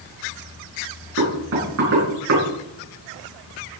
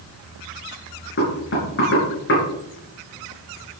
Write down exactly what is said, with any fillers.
(no speech)